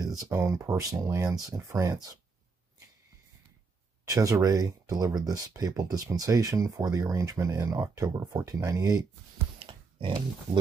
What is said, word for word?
his own personal lands in France. Cesare delivered this papal dispensation for the arrangement in October fourteen ninety-eight, and